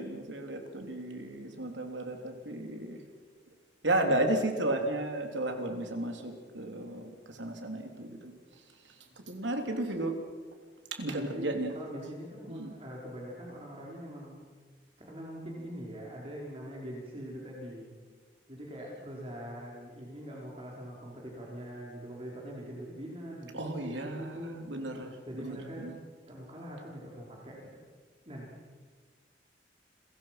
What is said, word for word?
saya lihat tuh di Sumatera Barat, tapi ya ada aja sih celahnya, celah buat bisa masuk ke ke sana-sana itu gitu. Menarik itu video bidang kerjanya. Kalau di sini hmm. uh, kebanyakan orang-orangnya memang karena mungkin ini ya, ada yang namanya gengsi itu tadi. Jadi kayak perusahaan ini nggak mau kalah sama kompetitornya, gitu. Kompetitornya bikin turbinan. Oh iya, benar. Jadi mereka tak mau kalah, aku juga mau pakai. Nah,